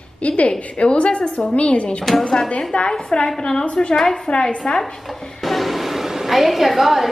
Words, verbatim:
E deixo. Eu uso essas forminhas, gente, pra usar dentro da air fry, pra não sujar a air fry, sabe? Aí aqui agora